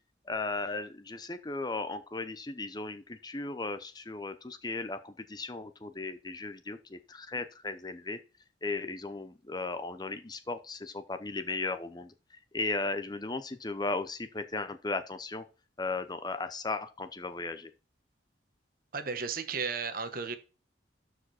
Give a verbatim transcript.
Heu, je sais qu'en en Corée du Sud, ils ont une culture, heu, sur, heu, tout ce qui est la compétition autour des des jeux vidéo qui est très, très élevée et ils ont, heu, en dans les e-sports, ce sont parmi les meilleurs au monde et heu, je me demande si tu vas aussi prêter un peu attention, heu, dans à ça quand tu vas voyager? Ouais, ben je sais que en Corée